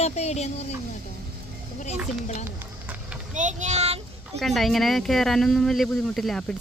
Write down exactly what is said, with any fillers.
കണ്ട ഇങ്ങനെ കേറാനൊന്നും വലിയ ബുദ്ധിമുട്ടില്ല.